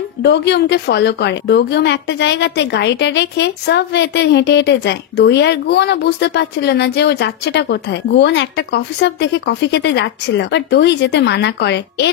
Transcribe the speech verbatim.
ডোগিয়মকে follow করে। ডোগিয়ম একটা জায়গাতে গাড়িটা রেখে সাবওয়েতে হেঁটে হেঁটে যায়। দই আর গুয়নও বুঝতে পারছিল না যে ও যাচ্ছেটা কোথায়। গুয়ন একটা কফি শপ দেখে কফি খেতে যাচ্ছিল, বাট দই যেতে মানা করে।